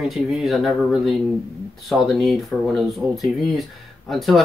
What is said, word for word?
T Vs. I never really saw the need for one of those old T Vs until I